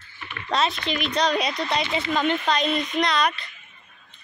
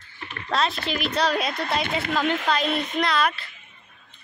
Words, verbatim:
Patrzcie widzowie, tutaj też mamy fajny znak.